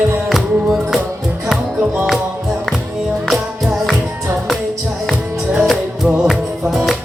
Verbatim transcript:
รู้ว่าคนอื่นเขาก็มอง